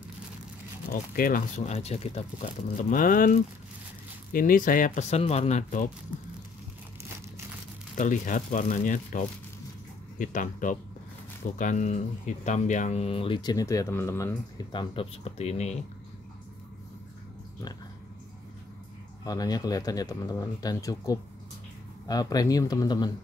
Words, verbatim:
Oke, langsung aja kita buka teman-teman. Ini saya pesan warna dop, terlihat warnanya dop, hitam dop, bukan hitam yang licin itu ya teman-teman, hitam dop seperti ini. Nah, warnanya kelihatan ya teman-teman, dan cukup uh, premium teman-teman.